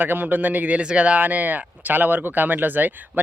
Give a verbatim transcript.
రకం ఉంటుందని నీకు తెలుసు కదా అని చాలా వరకు కామెంట్లు వస్తాయి. మరి